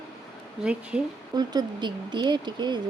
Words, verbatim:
রেখে উল্টো দিক দিয়ে এটিকে